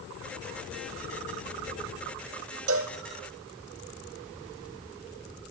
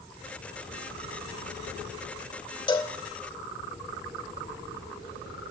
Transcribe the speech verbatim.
(no speech)